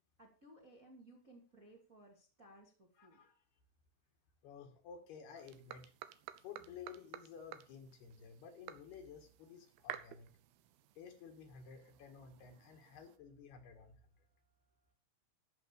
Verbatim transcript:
At two a m, you can pray for stars for food. Well, okay, I admit. Food delivery is a game changer, but in villages, food is organic. Taste will be one hundred, ten on ten, and health will be one hundred on one hundred.